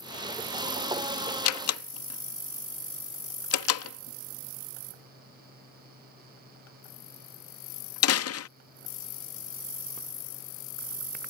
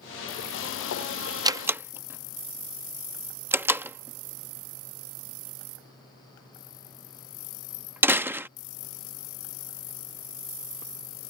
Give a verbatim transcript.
(no speech)